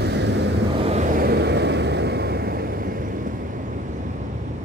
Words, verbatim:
(no speech)